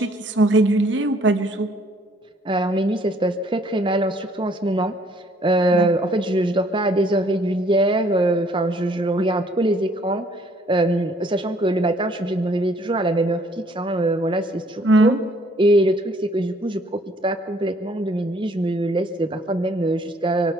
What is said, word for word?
qui sont réguliers ou pas du tout? Alors mes nuits, ça se passe très, très mal, hein, surtout en ce moment. Heu, en D'accord. fait, je je dors pas à des heures régulières, heu, enfin, je je regarde trop les écrans, hem, sachant que le matin, je suis obligée de me réveiller toujours à la même heure fixe, hein, heu, voilà, c'est toujours tôt Mmh. et le truc, c'est que du coup, je profite pas complètement de mes nuits. Je me laisse parfois même, heu, jusqu'à